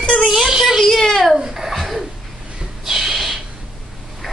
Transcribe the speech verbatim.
to the interview.